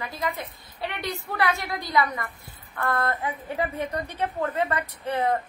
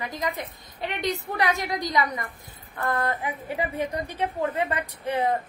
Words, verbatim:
ঠিক আছে, এটা ডিসপুট আছে, এটা দিলাম না, এটা ভেতর দিকে পড়বে, বাট